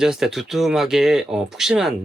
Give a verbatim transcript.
앉았을 때 두툼하게 어, 푹신한